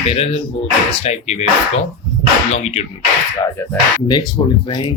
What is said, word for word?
Parallel वो इस type की वेव्स को लॉन्गिट्यूड में कहा जाता है। Next qualifying